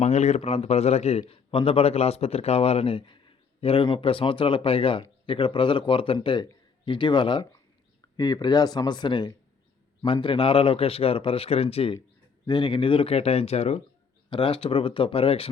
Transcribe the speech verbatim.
మంగళగిరి ప్రాంత ప్రజలకి వంద పడకల ఆసుపత్రి కావాలని ఇరవై ముప్పై సంవత్సరాలకు పైగా ఇక్కడ ప్రజలు కోరుతుంటే ఇటీవల ఈ ప్రజా సమస్యని మంత్రి నారా లోకేష్ గారు పరిష్కరించి దీనికి నిధులు కేటాయించారు. రాష్ట్ర ప్రభుత్వ పర్యవేక్షణ